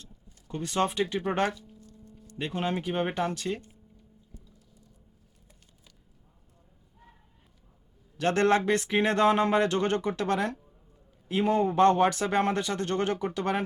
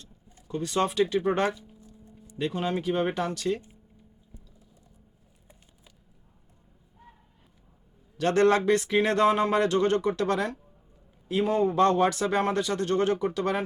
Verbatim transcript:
খুবই সফট একটি প্রোডাক্ট। দেখুন আমি কিভাবে টানছি। যাদের লাগবে স্ক্রিনে দেওয়া নাম্বারে যোগাযোগ করতে পারেন, ইমো বা হোয়াটসঅ্যাপে আমাদের সাথে যোগাযোগ করতে পারেন।